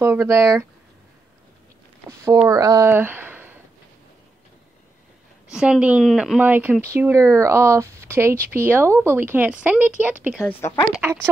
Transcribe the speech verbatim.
over there for uh, sending my computer off to H P O, but we can't send it yet because the front axle